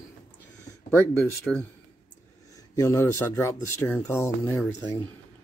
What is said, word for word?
brake booster, you'll notice I dropped the steering column and everything.